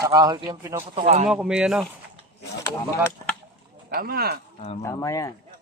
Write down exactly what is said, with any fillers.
Nakahoy ko yung pinuputukan. Tama, kung may ano. Tama. Tama. Tama yan.